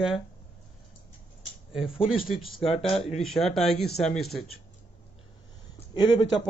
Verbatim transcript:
है fully stitch skirt है जी shirt आएगी सैमी स्टिच। ये